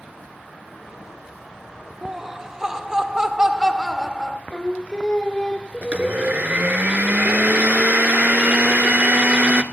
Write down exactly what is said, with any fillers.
Uncle.